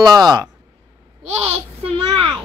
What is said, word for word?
了。Yes, smile.